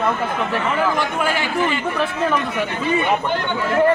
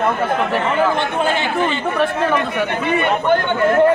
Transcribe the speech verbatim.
ಅವಕಾಶ ಕೊಡಬೇಕು. ಅದು ಪ್ರಶ್ನೆ ನಮ್ದು ಸರ್.